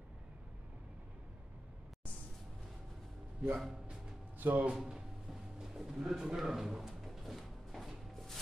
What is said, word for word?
Yeah. So, do the chocolate on